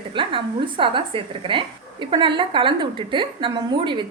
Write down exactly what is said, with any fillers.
சேர்த்துக்கலாம். நான் முழுசாக தான் சேர்த்துருக்கிறேன். இப்போ நல்லா கலந்து விட்டுட்டு நம்ம மூடி வச்சு